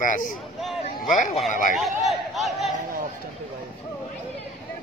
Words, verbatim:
ব্যাস বাংলা বাইরে